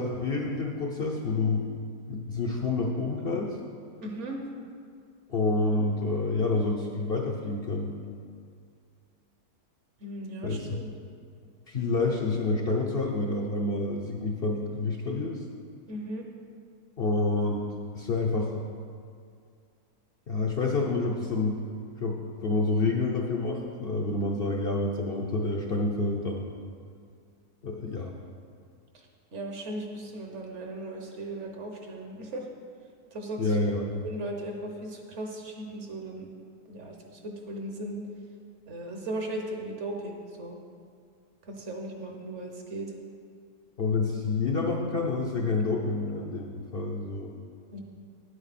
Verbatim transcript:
während dem Prozess, wo du mit diesem Schwung nach oben knallst. Mhm. Und äh, ja, da sollst du viel weiterfliegen können. Ja, weißt stimmt. Viel leichter sich an der Stange zu halten, weil du auf einmal signifikant Gewicht verlierst. Mhm. Und es wäre einfach, ja, ich weiß auch nicht, ob es dann, ich glaube, wenn man so Regeln dafür macht, äh, würde man sagen, ja, wenn es aber unter der Stange fällt, dann äh, ja. Ja, wahrscheinlich müsste man dann leider ein neues Regelwerk aufstellen. Ich glaube, sonst Ja, ja. würden Leute einfach viel zu krass cheaten, so, dann, ja, ich glaube, es wird wohl den Sinn, äh, das ist ja wahrscheinlich dann wie Doping, so. Kannst du ja auch nicht machen, nur weil es geht. Aber wenn es jeder machen kann, dann ist ja kein Doping mehr in dem Fall. Also,